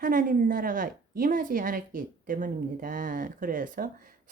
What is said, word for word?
하나님 나라가 임하지 않았기 때문입니다. 그래서